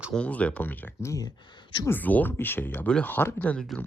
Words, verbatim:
Çoğunuz da yapamayacak. Niye? Çünkü zor bir şey ya. Böyle harbiden de diyorum